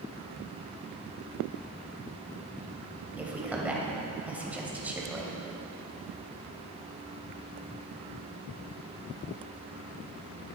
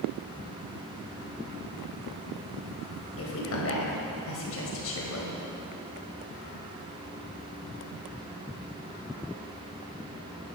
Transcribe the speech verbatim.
If we come back, I suggested shipwreck.